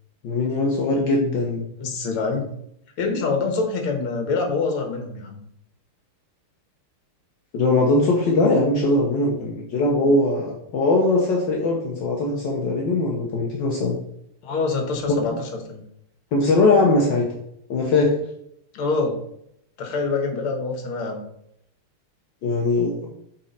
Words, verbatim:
من وانا صغير جدا. بس لعيب يا ابني، رمضان صبحي كان بيلعب وهو اصغر منهم يا عم. رمضان صبحي لا يا عم، مش هزار منهم، كان بيلعب هو. هو أول مرة ساعة فريق أول كان سبعتاشر سنة تقريبا ولا تمنتاشر سنة. اه ستاشر سبعتاشر سنه. كان في ثانوية عامة ساعتها، أنا فاكر. اه تخيل بقى كان بيلعب وهو في ثانويه عامه. يعني